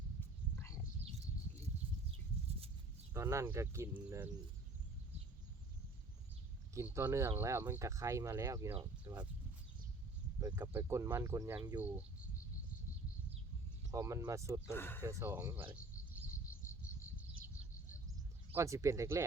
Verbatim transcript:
ตอนนั้นก็กินกินต่อเนื่องแล้วมันก็ไข้มาแล้วพี่น้องแต่ว่าไปกลับไปก้นมันก้นยังอยู่พอมันมาสุดตัวเทื่อสองไปก่อนสิเป็นแรก